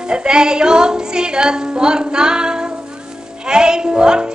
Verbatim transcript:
bij ons in het portaal. Hij wordt